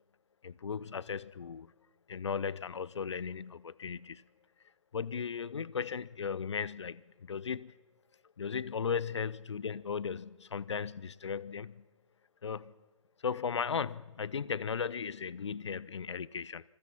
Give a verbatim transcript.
improves access to the knowledge and also learning opportunities. But the real question uh, remains like, does it does it always help students or does sometimes distract them? So, so for my own, I think technology is a great help in education,